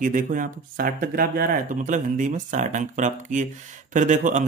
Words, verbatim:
ये देखो यहाँ पे साठ तक ग्राफ जा रहा है, तो मतलब हिंदी में साठ अंक प्राप्त किए। फिर देखो